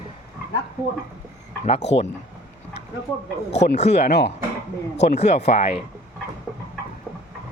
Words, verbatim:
รักโคนรักโคนคนเครือเนาะคนเครือฝ่าย